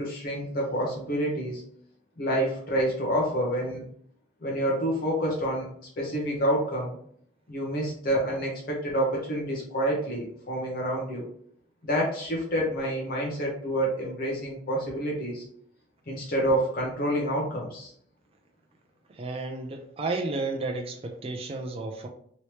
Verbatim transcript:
to shrink the possibilities life tries to offer. When when you're too focused on specific outcome, you miss the unexpected opportunities quietly forming around you. That shifted my mindset toward embracing possibilities instead of controlling outcomes. And I learned that expectations often